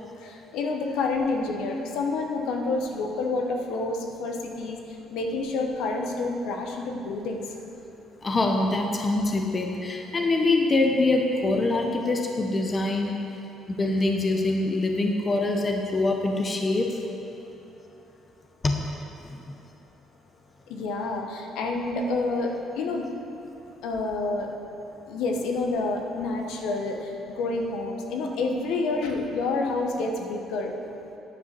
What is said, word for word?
You know, the current engineer, someone who controls local water flows for cities, making sure currents don't crash into buildings. Oh, that sounds epic. And maybe there'd be a coral architect who design buildings using living corals that grow up into shape. Yeah, and uh, you know, uh, yes, you know, the natural growing homes. You know, every year your house gets bigger.